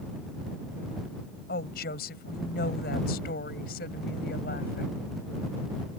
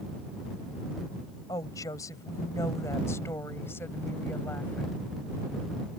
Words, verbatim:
Oh, Joseph, we know that story, said Amelia, laughing.